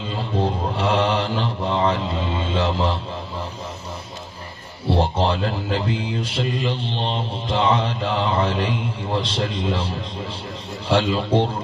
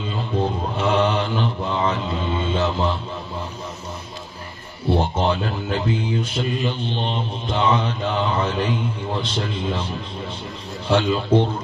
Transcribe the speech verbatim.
القرآن وعلمه وقال النبي صلى الله تعالى عليه وسلم القرآن